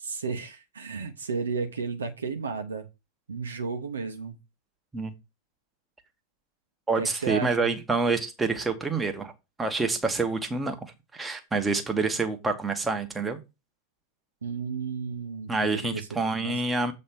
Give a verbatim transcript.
Se- Seria aquele da queimada. Um jogo mesmo. O Hum, que é Pode que você ser, mas aí acha? então esse teria que ser o primeiro. Eu achei esse pra ser o último, não. Mas esse poderia ser o pra começar, entendeu? Hum, Aí a gente esse é bem mais. põe a